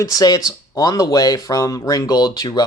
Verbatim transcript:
would say it's on the way from Ringgold to Rough